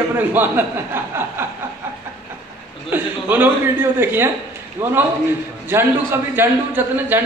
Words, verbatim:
दोनों वीडियो देखिए दोनों झंडू कभी झंडू जितने झंडू